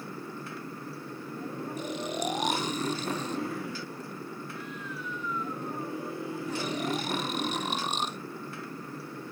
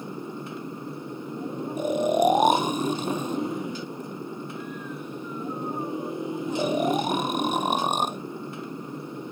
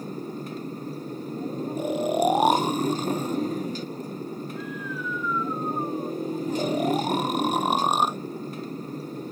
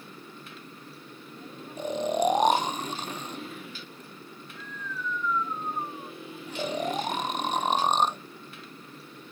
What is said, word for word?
(no speech)